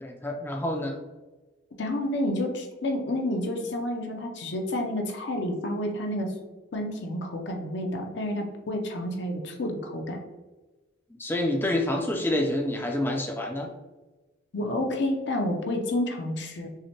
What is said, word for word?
对，他然后呢？然后那你就那那你就相当于说，它只是在那个菜里发挥它那个酸甜口感的味道，但是它不会尝起来有醋的口感。所以你对于糖醋系列，其实你还是蛮喜欢的。我 OK，但我不会经常吃。